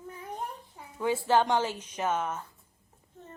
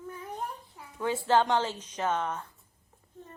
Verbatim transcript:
Malaysia. Where's the Malaysia?